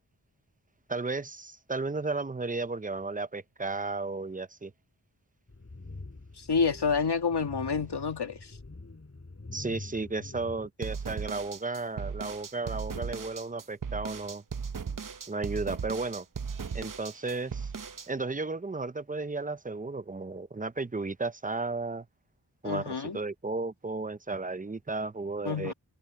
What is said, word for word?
Tal vez, tal vez no sea la mejor idea porque van a oler a pescado y así. Sí, eso daña como el momento, ¿no crees? Sí, sí, que eso, que, o sea, que la boca, la boca, la boca le huela a uno a pescado no, no ayuda. Pero bueno, entonces, entonces yo creo que mejor te puedes ir a la seguro, como una pechuguita asada, un Ujú, arrocito de coco, ensaladita, jugo ujú. de,